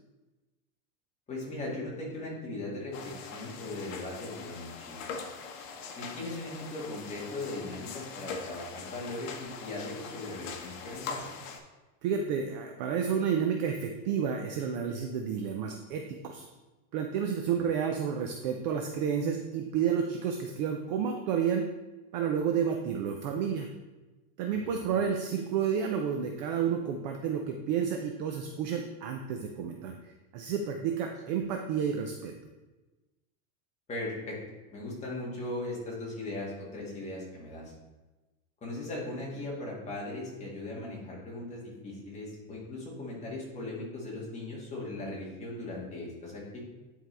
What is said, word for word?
Pues mira, yo noté que una actividad de reflexión sobre el debate mucho. ¿Tienes un ejemplo concreto de dinámicas para trabajar valores y diálogos sobre relaciones parejas? Fíjate, para eso una dinámica efectiva es el análisis de dilemas éticos. Plantea una situación real sobre respeto a las creencias y pide a los chicos que escriban cómo actuarían para luego debatirlo en familia. También puedes probar el círculo de diálogo, donde cada uno comparte lo que piensa y todos escuchan antes de comentar. Así se practica empatía y respeto. Perfecto. Me gustan mucho estas dos ideas o tres ideas que me das. ¿Conoces alguna guía para padres que ayude a manejar preguntas difíciles o incluso comentarios polémicos de los niños sobre la religión durante estas actividades?